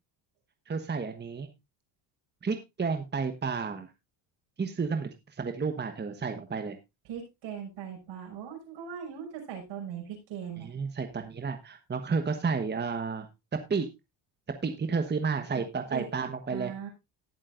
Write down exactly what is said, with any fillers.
เธอใส่อันนี้พริกแกงไตปลาที่ซื้อสำเร็จสำเร็จรูปมาเธอใส่ลงไปเลยพริกแกงไตปลาโอ้ฉันก็ว่าอยู่จะใส่ตอนไหนพริกแกงเอเนี่ยอใส่ตอนนี้แหละแล้วเธอก็ใส่เอ่อกะปิกะปิที่เธอซื้อมาใส่ต่อใส่กะปิตามลงไปอ่าเลย